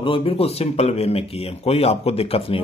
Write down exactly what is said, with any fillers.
और बिल्कुल simple way में किए, कोई आपको दिक्कत नहीं।